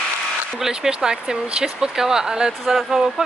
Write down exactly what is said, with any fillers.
W ogóle śmieszna akcja mnie dzisiaj spotkała, ale to zaraz wam opowiem.